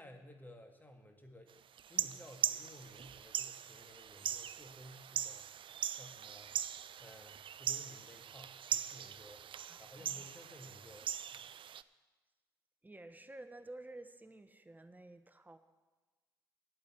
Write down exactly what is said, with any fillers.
在那个像我们这个英语教学应用原型的这个词里面有一个做分这个叫什么呃这个里面的一套其实有一个然后要么就身份有一个也是那都是心理学那一套